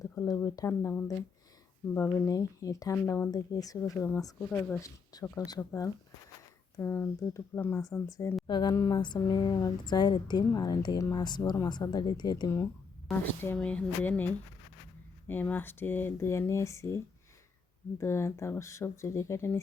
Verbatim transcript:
তো ফলে ওই ঠান্ডার মধ্যে ভাবি নেই এই ঠান্ডার মধ্যে কি ছোটো ছোটো মাছ কুড়া যায় সকাল সকাল। তো দুই টুকরা মাছ আনছে বাগান মাছ আমি আমার চায়ের দিম আর এখান থেকে মাছ বড় মাছ আদা দিয়ে দিব। মাছটি আমি এখন ধুয়ে নেই, এই মাছটি ধুয়ে নিয়ে আসি, তারপর সবজি দিয়ে কেটে নিচ্ছি।